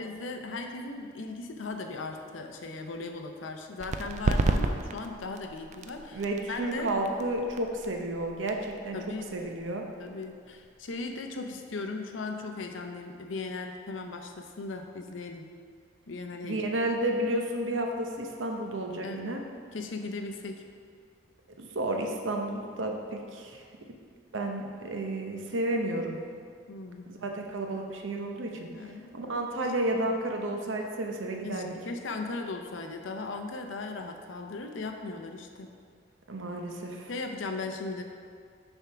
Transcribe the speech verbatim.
Herkesin ilgisi daha da bir arttı şeye, voleybola karşı. Zaten var, şu an daha da bir ilgi var. Ve ben Türk de, halkı çok seviyor. Gerçekten tabii, çok seviliyor. Tabii. Şeyi de çok istiyorum. Şu an çok heyecanlıyım. Bienal hemen başlasın da izleyelim. Bienal Bienal'de biliyorsun bir haftası İstanbul'da olacak evet, yine. Keşke gidebilsek. Zor, İstanbul'da pek ben e, sevemiyorum. Hmm. Zaten kalabalık bir şehir olduğu için. Ama Antalya ya da Ankara'da olsaydı seve seve giderdik. Keşke Ankara'da olsaydı. Daha Ankara daha rahat kaldırır da yapmıyorlar işte. Maalesef. Ne yapacağım ben şimdi?